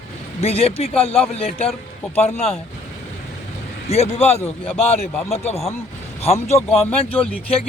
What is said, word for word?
BJP का love letter को पढ़ना है, ये विवाद हो गया। बारे बा मतलब हम हम जो गवर्नमेंट जो लिखेगी